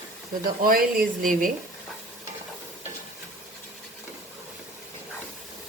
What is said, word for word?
So the oil is leaving.